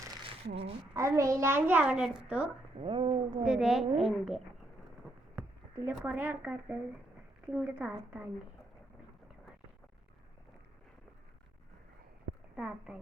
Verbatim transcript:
അത് മെയിലാഞ്ചി അവിടെ എടുത്തു. ഇത് എൻ്റെ ഇതിൽ കുറേ ആൾക്കാരുടെ ഇതിൻ്റെ താത്താൻ്റെ താത്താൻ്റെ